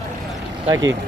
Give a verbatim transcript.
Thank you.